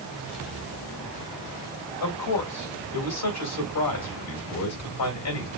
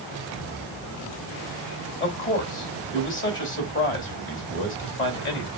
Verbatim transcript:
Of course, it was such a surprise for these boys to find anything